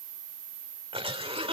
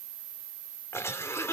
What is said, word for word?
(no speech)